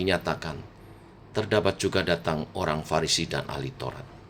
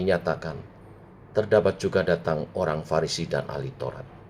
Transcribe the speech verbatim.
dinyatakan, terdapat juga datang orang Farisi dan ahli Taurat.